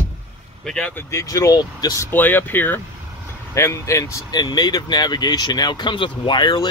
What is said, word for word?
They got the digital display up here, and and and native navigation. Now it comes with wireless.